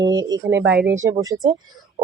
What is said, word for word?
এখানে বাইরে এসে বসেছে।